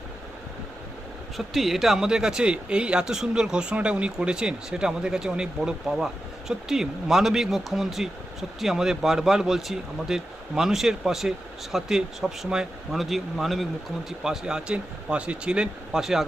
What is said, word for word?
সত্যি এটা আমাদের কাছে এই এত সুন্দর ঘোষণাটা উনি করেছেন, সেটা আমাদের কাছে অনেক বড় পাওয়া। সত্যি মানবিক মুখ্যমন্ত্রী, সত্যি আমাদের বারবার বলছি আমাদের মানুষের পাশে সাথে সবসময় মানবিক মানবিক মুখ্যমন্ত্রী পাশে আছেন, পাশে ছিলেন, পাশে